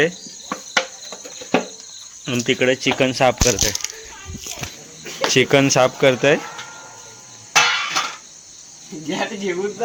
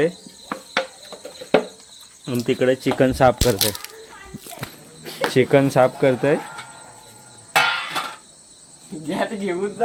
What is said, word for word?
आणि तिकडे चिकन साफ करते चिकन साफ करते